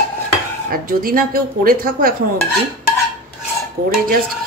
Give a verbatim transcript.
আর যদি না কেউ করে থাকো এখন অবধি, করে জাস্ট